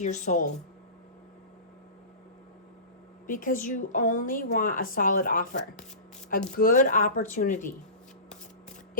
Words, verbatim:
your soul. Because you only want a solid offer, a good opportunity.